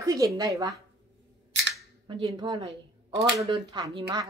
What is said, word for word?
คือเย็นได้ปะมันเย็นเพราะอะไรอ๋อเราเดินผ่านหิมะ